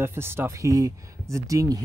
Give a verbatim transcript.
surface stuff here. There's a ding here.